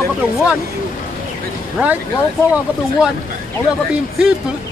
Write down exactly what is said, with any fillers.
I'm gonna be one, right? Our power is gonna be one, and we're gonna be in people.